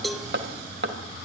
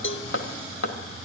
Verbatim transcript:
(no speech)